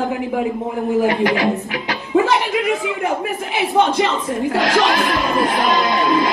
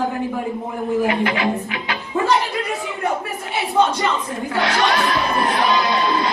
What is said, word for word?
love anybody more than we love you guys. We'd like to introduce you to Mister Ace Paul Johnson. He's got Johnson on this side.